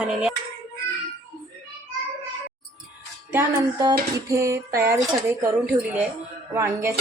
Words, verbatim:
झालेले. त्यानंतर इथे तयारी सगळी करून ठेवलेली आहे. वांग्याची